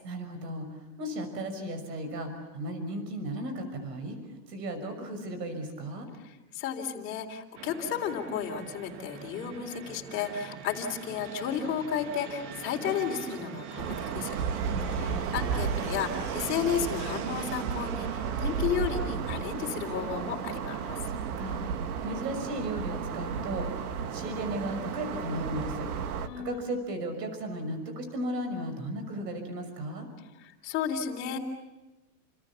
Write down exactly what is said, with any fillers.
なるほど。もし新しい野菜があまり人気にならなかった場合、次はどう工夫すればいいですか？そうですね。お客様の声を集めて理由を分析して、味付けや調理法を変えて再チャレンジするのが効果的です。アンケートや エスエヌエス の反応を参考に人気料理にアレンジする方法もあります。そっか。珍しい料理を使うと仕入れ値が高いことがあるんです。価格設定でお客様に納得してもらうにはどんな工夫ができますか？そうですね。